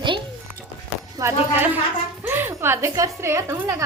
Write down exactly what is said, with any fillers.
Eh, Madika, Madika Sri, kamu nak